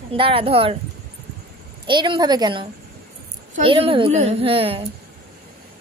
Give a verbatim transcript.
দাঁড়া ধর এইরকম ভাবে কেন এইরকম ভাবে কেন হ্যাঁ